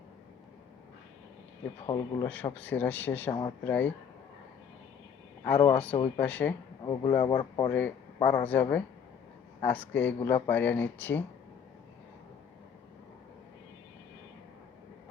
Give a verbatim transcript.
এই ফলগুলো সব ছেঁড়া শেষ আমার প্রায়, আরও আছে ওই পাশে, ওগুলো আবার পরে পারা যাবে। আজকে এগুলা পাড়িয়ে নিচ্ছি।